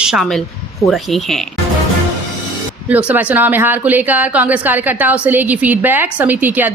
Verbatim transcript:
शामिल हो रहे हैं। लोकसभा चुनाव में हार को लेकर कांग्रेस कार्यकर्ताओं से लेगी फीडबैक। समिति के